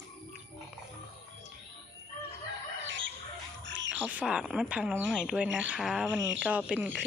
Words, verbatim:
เขาฝากแม่พังน้องใหม่ด้วยนะคะวันนี้ก็เป็น